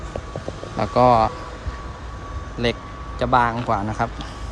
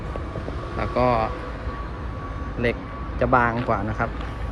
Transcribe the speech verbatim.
แล้วก็เหล็กจะบางกว่านะครับ